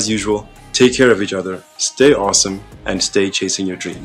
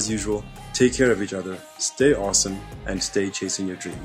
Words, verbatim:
As usual, take care of each other, stay awesome, and stay chasing your dreams.